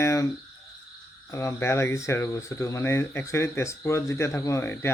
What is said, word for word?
বেয়া লাগিছে আৰু বস্তুটো মানে একচুৱেলি তেজপুৰত যেতিয়া থাকোঁ এতিয়া